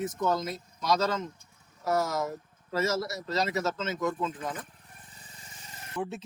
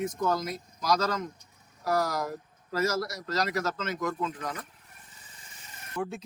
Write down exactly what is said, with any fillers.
తీసుకోవాలని మాదారం ప్రజా ప్రజానికం తరపున నేను కోరుకుంటున్నాను. రోడ్డుకి